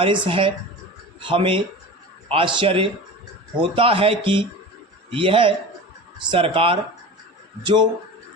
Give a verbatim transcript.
बारिश है। हमें आश्चर्य होता है कि यह सरकार जो